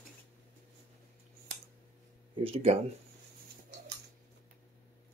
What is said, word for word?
Here's the gun.